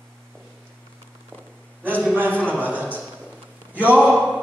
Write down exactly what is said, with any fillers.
Let's be mindful about that. Your